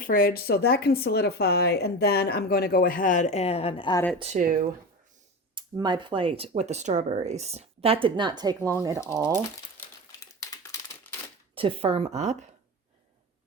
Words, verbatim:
fridge so that can solidify, and then I'm going to go ahead and add it to my plate with the strawberries. That did not take long at all to firm up.